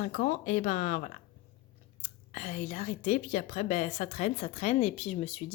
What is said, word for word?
cinq ans, et ben voilà. Euh, il a arrêté, puis après, ben, ça traîne, ça traîne, et puis je me suis dit,